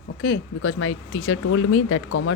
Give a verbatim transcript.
Okay, because my teacher told me that commerce